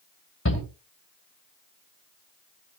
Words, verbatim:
(no speech)